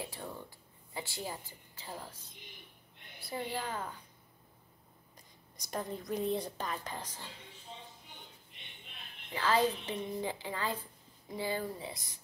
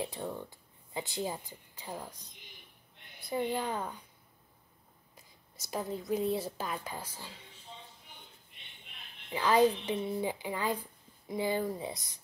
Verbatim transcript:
told that she had to tell us. So yeah, Miss Beverly really is a bad person. And I've been, and I've known this